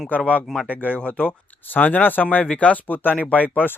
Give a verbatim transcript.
કરવા માટે ગયો હતો। સાંજના સમયે વિકાસ પોતાની બાઇક પર